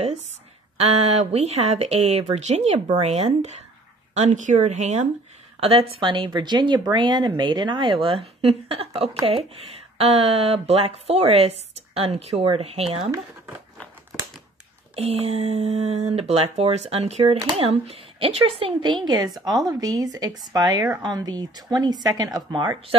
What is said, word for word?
Uh, we have a Virginia brand uncured ham. Oh, that's funny. Virginia brand and made in Iowa. Okay. Uh, Black Forest uncured ham. And Black Forest uncured ham. Interesting thing is all of these expire on the twenty-second of March. So